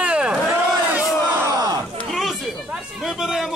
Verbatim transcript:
Друзі, ми беремо